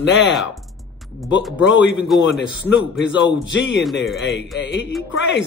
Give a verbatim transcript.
Now, bro even going to Snoop, his O G in there. Hey, hey he crazy.